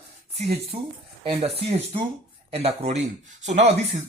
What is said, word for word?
C H two and the C H two and the chlorine. So now this is